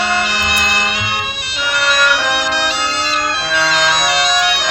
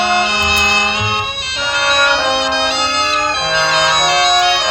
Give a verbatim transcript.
(no speech)